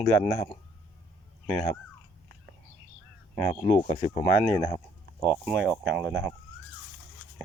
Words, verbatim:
เดือนนะครับนี่นะครับนะครับลูกกับสิบประมาณนี้นะครับออกหน่วยออกอย่างแล้วนะครับ